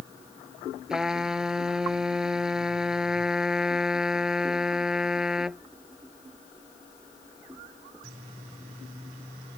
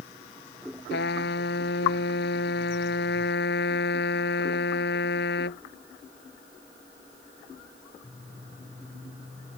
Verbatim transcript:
(no speech)